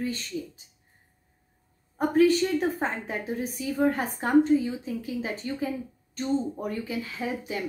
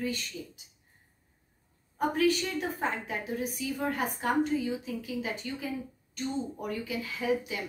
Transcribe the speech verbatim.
Appreciate. Appreciate the fact that the receiver has come to you thinking that you can do or you can help them